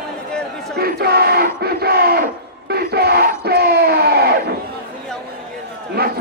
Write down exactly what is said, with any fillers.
বিচার বিচার বিচার